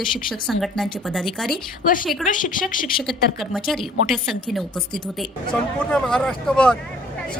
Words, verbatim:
शिक्षक संघटनांचे पदाधिकारी व शेकडो शिक्षक शिक्षकेतर कर्मचारी मोठ्या संख्येने उपस्थित होते. संपूर्ण महाराष्ट्रभर